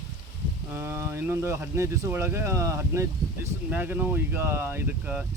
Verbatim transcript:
ಇನ್ನೊಂದು ಹದಿನೈದು ದಿವಸ ಒಳಗೆ ಹದಿನೈದು ದಿವ್ಸದ ಮ್ಯಾಗ ನಾವು ಈಗ ಇದಕ್ಕೆ